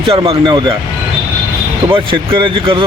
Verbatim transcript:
चार मागण्या होत्या. तर बा शेतकऱ्याची कर्ज